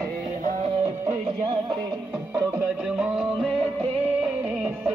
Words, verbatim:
हाथ जाते तो कदमों में तेरे